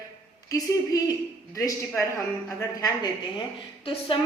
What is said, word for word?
किसी भी दृष्टि पर हम अगर ध्यान देते हैं तो सम